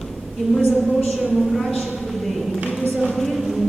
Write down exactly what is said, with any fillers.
І ми запрошуємо кращих людей, які досягли